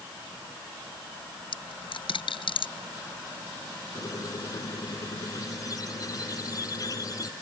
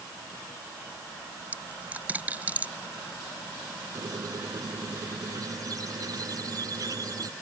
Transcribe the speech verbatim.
(no speech)